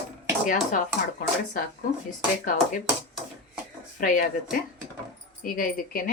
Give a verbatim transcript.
Gas off ಮಾಡಿಕೊಂಡ್ರೆ ಸಾಕು. ಇಷ್ಟೇ ಕಾವಿಗೆ ಫ್ರೈ ಆಗುತ್ತೆ. ಈಗ ಇದಕ್ಕೇ